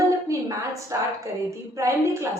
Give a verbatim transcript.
अपनी math start करी थी प्राइमरी क्लास